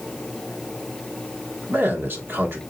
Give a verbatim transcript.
Man, there's a contradiction.